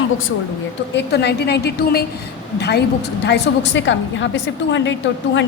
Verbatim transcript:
Books sold हुई है। तो एक तो नाइनटीन नाइंटी टू में ढाई बुक्स ढाई सौ बुक्स से कम, यहाँ पे सिर्फ टू हंड्रेड, तो टू हंड्रेड